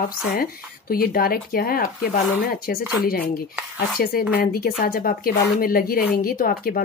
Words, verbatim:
Drops हैं तो ये डायरेक्ट क्या है आपके बालों में अच्छे से चली जाएंगी। अच्छे से मेहंदी के साथ जब आपके बालों में लगी रहेंगी तो आपके बालों